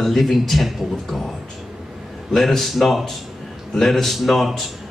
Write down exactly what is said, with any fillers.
a living temple of God. Let us not, let us not